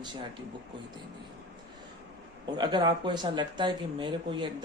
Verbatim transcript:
NCERT book कोई देनी है। और अगर आपको ऐसा लगता है कि मेरे को ये